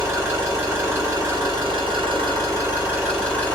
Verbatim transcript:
(no speech)